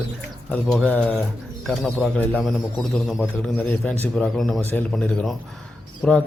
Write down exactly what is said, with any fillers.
அதுபோக கர்ண புறாக்கள் எல்லாமே நம்ம கொடுத்துருந்தோம் பார்த்துக்கிட்டு நிறைய ஃபேன்சி புறாக்களும் நம்ம சேல் பண்ணியிருக்கிறோம். புறா